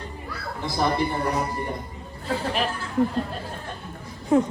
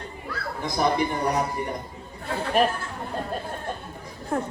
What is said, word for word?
Nasabi na lahat nila.